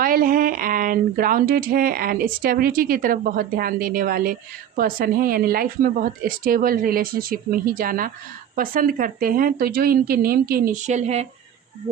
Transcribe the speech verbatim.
Oil है and grounded है and stability की तरफ बहुत ध्यान देने वाले पर्सन हैं, यानी लाइफ में बहुत स्टेबल रिलेशनशिप में ही जाना पसंद करते हैं। तो जो इनके नेम के इनिशियल है